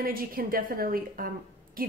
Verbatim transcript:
energy can definitely um, give